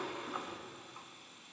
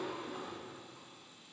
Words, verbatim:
(no speech)